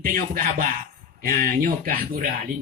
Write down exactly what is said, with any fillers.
Tengok ke abah. Ya, nyokah kurang.